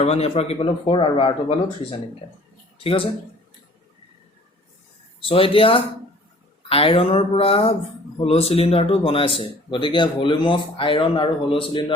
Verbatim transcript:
R one ইয়াৰ পৰা কি পালো four আৰু R two পালো three centimeter ঠিক আছে সো এতিয়া আইৰণৰ পৰা হলো সিলিন্ডাৰটো বনাইছে গতিকে ভলিউম অফ আইৰন আৰু হলো সিলিন্ডাৰ